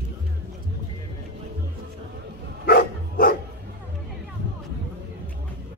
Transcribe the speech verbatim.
(no speech)